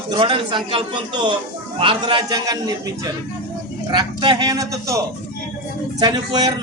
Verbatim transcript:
దృఢ సంకల్పంతో భారత రాజ్యాంగాన్ని నిర్మించారు. రక్తహీనతతో చనిపోయారు